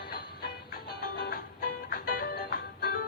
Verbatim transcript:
(no speech)